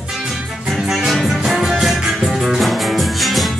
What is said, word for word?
(no speech)